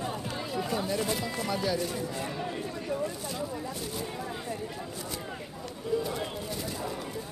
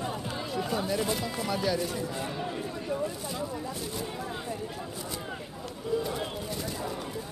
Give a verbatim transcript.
Shifonere botam camada de areia sem nada.